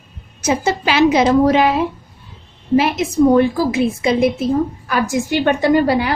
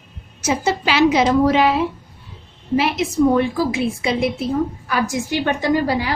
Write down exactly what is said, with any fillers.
जब तक पैन गर्म हो रहा है मैं इस मोल्ड को ग्रीस कर लेती हूँ। आप जिस भी बर्तन में बनाया